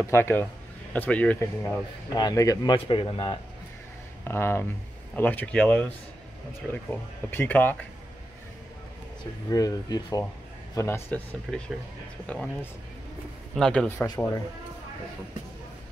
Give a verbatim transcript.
The Pleco, that's what you were thinking of, uh, and they get much bigger than that. Um, electric yellows, that's really cool. The peacock, it's really beautiful. Venestus, I'm pretty sure that's what that one is. I'm not good with freshwater.